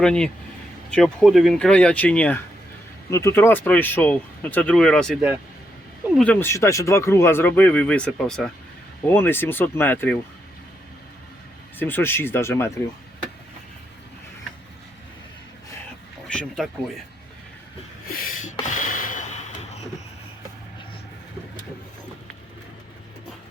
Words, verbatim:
Чи обходив він края, чи ні. Ну тут раз пройшов, ну це другий раз іде. Ну, будемо вважати, що два круга зробив і висипався. Гони сімсот метрів. сімсот шість навіть метрів. В общем, такое.